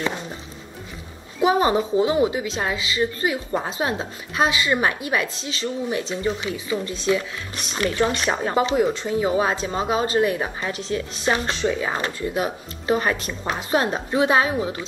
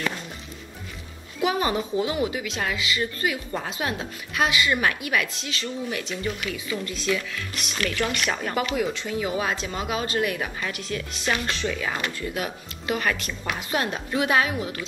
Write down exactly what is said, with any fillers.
用的。官网的活动我对比下来是最划算的，它是满一百七十五美金就可以送这些美妆小样，包括有唇油啊、睫毛膏之类的，还有这些香水啊，我觉得都还挺划算的。如果大家用我的独